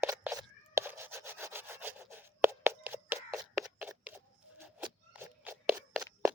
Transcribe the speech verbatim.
(no speech)